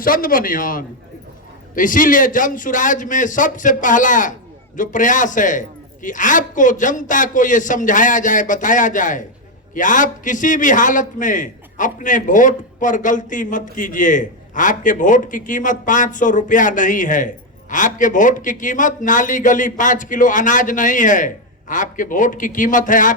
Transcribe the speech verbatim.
संत बनी हन। तो इसीलिए जन सुराज में सबसे पहला जो प्रयास है कि आपको, जनता को ये समझाया जाए, बताया जाए कि आप किसी भी हालत में अपने वोट पर गलती मत कीजिए। आपके वोट की कीमत पांच सौ रुपया नहीं है। आपके वोट की कीमत नाली गली पांच किलो अनाज नहीं है। आपके वोट की कीमत है